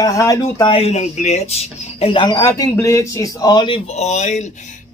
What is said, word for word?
Halo tayo ng bleach, and ang ating bleach is olive oil.